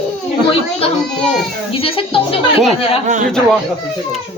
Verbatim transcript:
이거 이쁘다 한국. 이제 색동색이 아니라. 이리 들어와.